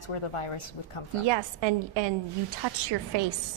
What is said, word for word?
where the virus would come from. Yes, and, and you touch your face